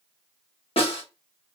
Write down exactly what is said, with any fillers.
(no speech)